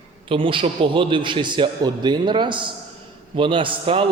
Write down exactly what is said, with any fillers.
Тому що, погодившися один раз, вона стала